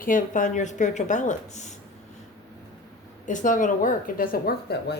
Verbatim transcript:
can't find your spiritual balance. It's not going to work. It doesn't work that way.